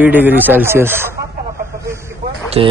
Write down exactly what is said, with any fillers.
Degree Celsius.